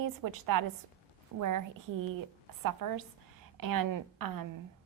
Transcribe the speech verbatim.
which that is where he suffers. And um,